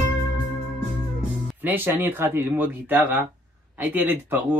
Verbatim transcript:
לפני שאני התחלתי ללמוד גיטרה, הייתי ילד פרוע.